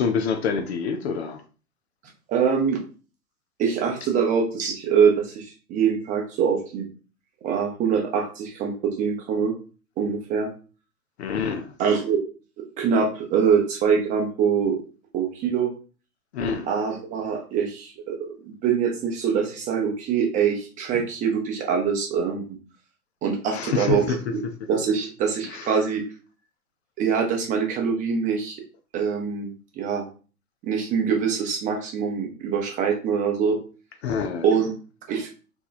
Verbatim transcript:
So ein bisschen auf deine Diät, oder? Ähm, ich achte darauf, dass ich, äh, dass ich jeden Tag so auf die äh, hundertachtzig Gramm Protein komme, ungefähr. Mhm. Also knapp äh, zwei Gramm pro, pro Kilo. Mhm. Aber ich äh, bin jetzt nicht so, dass ich sage, okay, ey, ich track hier wirklich alles ähm, und achte darauf, dass ich, dass ich quasi, ja, dass meine Kalorien nicht, ähm, ja, nicht ein gewisses Maximum überschreiten oder so. Mhm. Und ich